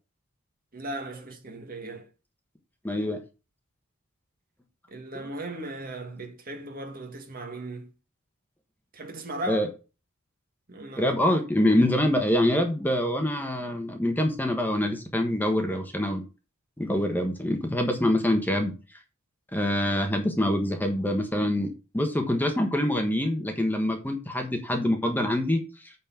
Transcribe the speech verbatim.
لا، مش في اسكندرية. ايوه. المهم، بتحب برضو تسمع مين؟ تحب تسمع راب؟ آه، قلنا راب اه ممكن. من زمان بقى يعني راب، آه، وانا من كام سنه بقى وانا لسه فاهم جو الروشنه وجو الراب زمان كنت بحب اسمع مثلا شهاب. أه احب اسمع ويجز، احب مثلا بص كنت بسمع كل المغنيين، لكن لما كنت حد حد مفضل عندي